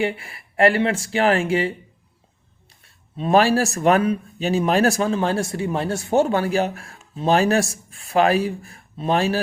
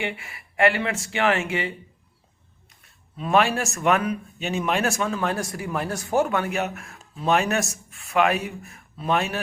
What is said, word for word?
के एलिमेंट्स क्या आएंगे, माइनस वन यानी minus one minus three minus four बन गया, माइनस फाइव माइनस